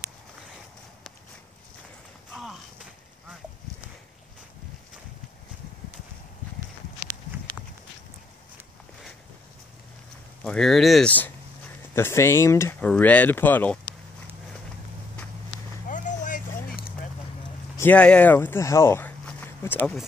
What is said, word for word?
Ah, all right. Oh, here it is. The famed red puddle. I don't know why it's always red like that. Yeah, yeah, yeah. What the hell? What's up with